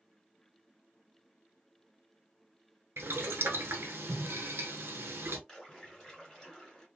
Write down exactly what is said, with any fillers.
(no speech)